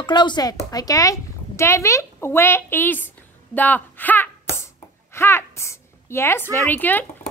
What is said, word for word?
closet. Okay. David, where is the hat? Hat. Yes, very good.